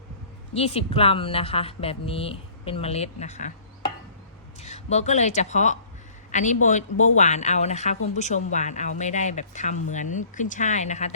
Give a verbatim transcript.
ยี่สิบกรัมนะคะแบบนี้เป็นเมล็ดนะคะโบก็เลยจะเพาะอันนี้โบโบหวานเอานะคะคุณผู้ชมหวานเอาไม่ได้แบบทำเหมือนขึ้นช่ายนะคะ